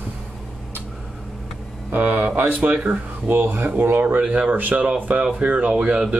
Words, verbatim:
uh, ice maker. We'll, we'll already have our shut-off valve here, and all we got to do